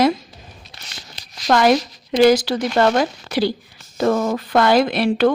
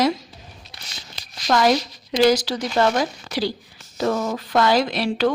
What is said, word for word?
Five raise to the power three. तो five into